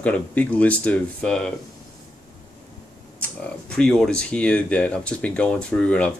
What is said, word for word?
I've got a big list of uh, uh, pre-orders here that I've just been going through, and I've